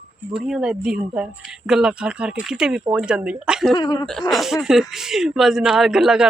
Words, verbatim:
ਬੁੜੀਆਂ ਦਾ ਇੱਦਾਂ ਹੀ ਹੁੰਦਾ, ਗੱਲਾਂ ਕਰ ਕਰਕੇ ਕਿਤੇ ਵੀ ਪਹੁੰਚ ਜਾਂਦੀਆਂ। ਬਸ ਨਾਲ ਗੱਲਾਂ ਕਰ